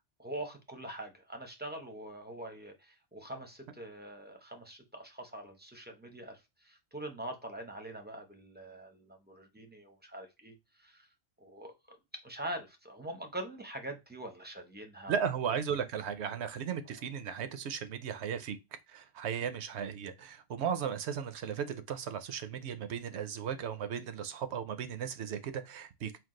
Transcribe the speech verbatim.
هو واخد كل حاجة، أنا أشتغل وهو ي وخَمَس سِت خَمَس سِت أشخاص على السوشيال ميديا ف طول النهار طالعين علينا بقى بال الLamborghini ومش عارف إيه، و مش عارف ت هُم مأجّرين الحاجات دي والّا شاريينها لأ، هو عايز والّا أقول لك على حاجة، إحنا خلّينا متّفقين إن حياة السوشيال ميديا حياة fake، حياة مش حقيقية، ومعظم أساسًا الخلافات اللي بتحصل على السوشيال ميديا ما بين الأزواج أو ما بين الأصحاب أو ما بين الناس اللي زي كده بيك